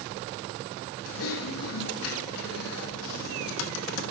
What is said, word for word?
(no speech)